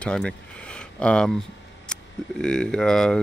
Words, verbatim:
timing. Um, uh,